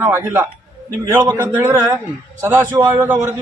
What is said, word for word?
ಆಗಿಲ್ಲ. ನಿಮ್ಗೆ ಹೇಳ್ಬೇಕಂತ ಹೇಳಿದ್ರೆ ಸದಾಶಿವ ಆಯೋಗ ವರದಿ